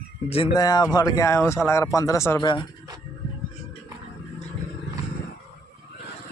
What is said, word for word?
जिंदा यहाँ भर के आया हूँ, साला पंद्रह सौ रुपया।